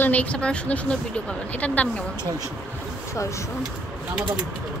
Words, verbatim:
Next আপনারা সুন্দর সুন্দর ভিডিও পাবেন। এটার দাম কেমন? ছয়শো। ছয়শো।